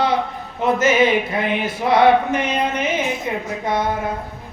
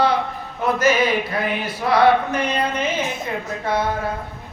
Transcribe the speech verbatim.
ओ देखें स्वप्ने अनेक प्रकार।